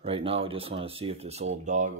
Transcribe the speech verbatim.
Right now I just want to see if this old dog